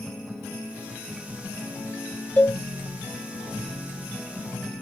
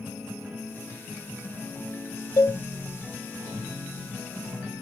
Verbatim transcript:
(no speech)